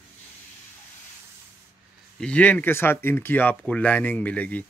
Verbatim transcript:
ये इनके साथ इनकी आपको लाइनिंग मिलेगी।